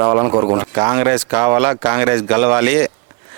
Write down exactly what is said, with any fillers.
రావాలని కోరుకుంటున్నాను. కాంగ్రెస్ కావాలా, కాంగ్రెస్ గెలవాలి.